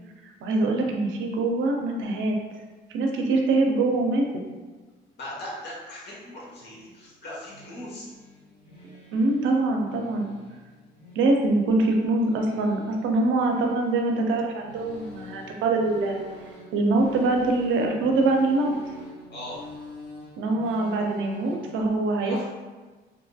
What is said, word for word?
وعايزة اقولك ان في جوه متاهات، في ناس كتير تاهت جوه وماتت. ما ده ده الحاجات دي برضه زي دي. لأ في كنوز. امم طبعا طبعا، لازم يكون في كنوز. اصلا اصلا هم طبعا زي ما انت تعرف عندهم اعتقاد ال- الموت بعد ال- الخلود بعد الموت، آه. ان هو بعد ما يموت فهو هيصحى.